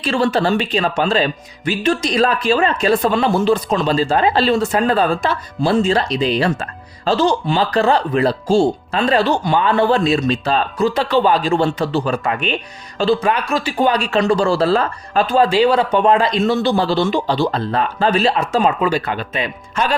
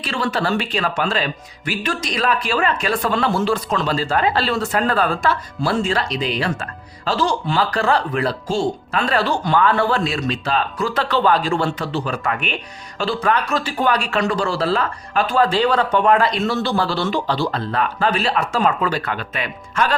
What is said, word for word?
ಇರುವಂಥ ನಂಬಿಕೆ ಏನಪ್ಪ ಅಂದರೆ ವಿದ್ಯುತ್ ಇಲಾಖೆಯವರೇ ಆ ಕೆಲಸವನ್ನು ಮುಂದುವರಿಸ್ಕೊಂಡು ಬಂದಿದ್ದಾರೆ. ಅಲ್ಲಿ ಒಂದು ಸಣ್ಣದಾದಂಥ ಮಂದಿರ ಇದೆ ಅಂತ. ಅದು ಮಕರ ವಿಳಕ್ಕು ಅಂದರೆ ಅದು ಮಾನವ ನಿರ್ಮಿತ ಕೃತಕವಾಗಿರುವಂಥದ್ದು ಹೊರತಾಗಿ ಅದು ಪ್ರಾಕೃತಿಕವಾಗಿ ಕಂಡು ಬರೋದಲ್ಲ, ಅಥವಾ ದೇವರ ಪವಾಡ ಇನ್ನೊಂದು ಮಗದೊಂದು ಅದು ಅಲ್ಲ. ನಾವಿಲ್ಲಿ ಅರ್ಥ ಮಾಡ್ಕೊಳ್ಬೇಕಾಗತ್ತೆ. ಹಾಗಾದ್ರೆ